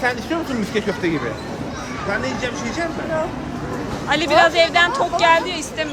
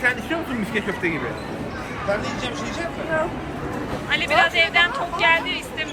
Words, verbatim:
Sen istiyor musun miske köfte gibi? Sen de yiyeceğim, şey yiyecek misin? Yok. Ali biraz evden tok geldi ya, istemiyor.